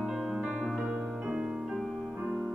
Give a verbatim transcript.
(no speech)